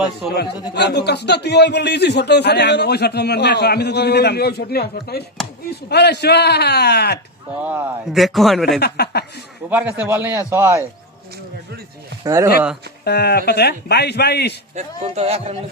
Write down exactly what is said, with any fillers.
তুই ওই বললি ওই শর্ট আমি তো দিতাম ওই শর্ট নিয়ে শর্ট আরে শট দেখো আনবে ऊपर कैसे बॉल नहीं है ছয় अरे वाह पता है बाईस बाईस कौन तो एक रन